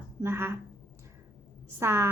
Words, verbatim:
นะคะสาม